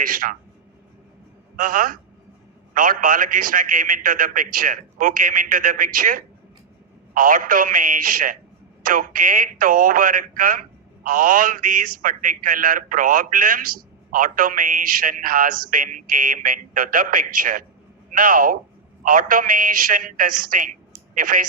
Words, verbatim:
Krishna. Uh-huh. Not Balakrishna came into the picture. Who came into the picture? Automation. To get overcome all these particular problems, automation has been came into the picture. Now, automation testing. If I